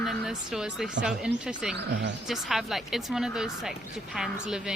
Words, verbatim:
in the stores. They're so uh-huh. interesting. Uh-huh. Just have like, it's one of those like Japan's living